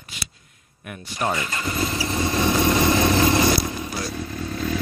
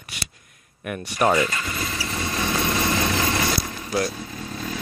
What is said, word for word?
and start it. But